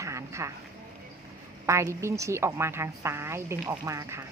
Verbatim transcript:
ฐานค่ะปลายริบบิ้นชี้ออกมาทางซ้ายดึงออกมาค่ะ